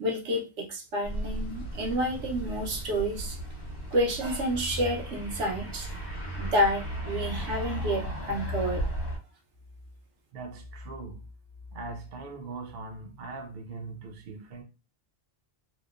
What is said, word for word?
We'll keep expanding, inviting more stories, questions, and shared insights that we haven't yet uncovered. That's true. As time goes on, I have begun to see friends